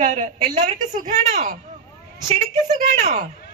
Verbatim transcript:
എല്ലാവർക്കും സുഖാണോ? ശരിക്കും സുഖാണോ?